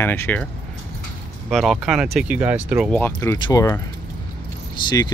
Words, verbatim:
Spanish here, but I'll kind of take you guys through a walkthrough tour so you can